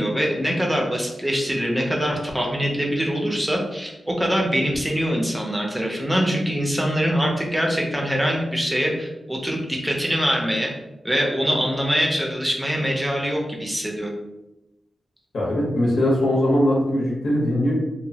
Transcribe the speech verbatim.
ve ne kadar basitleştirilir, ne kadar tahmin edilebilir olursa o kadar benimseniyor insanlar tarafından. Çünkü insanların artık gerçekten herhangi bir şeye oturup dikkatini vermeye ve onu anlamaya çalışmaya mecali yok gibi hissediyorum. Ya evet, mesela son zamanlarda müzikleri dinliyorum.